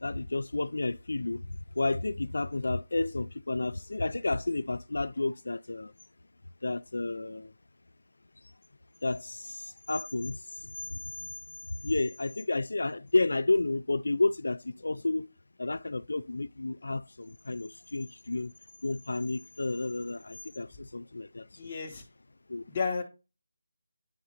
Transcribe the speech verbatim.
That is just what me I feel. Oh. But I think it happens. I've heard some people, and I've seen. I think I've seen a particular drugs that uh, that uh, that happens. Yeah, I think I see. I, then I don't know, but they wrote it that it's also that that kind of drug will make you have some kind of strange dream. Don't panic. Da, da, da, da, da. I think I've seen something like that too. Yes, So, there